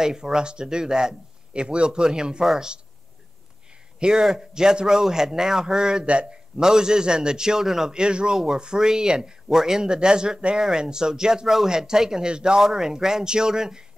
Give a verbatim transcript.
for us to do that if we'll put him first. Here Jethro had now heard that Moses and the children of Israel were free and were in the desert there. And so Jethro had taken his daughter and grandchildren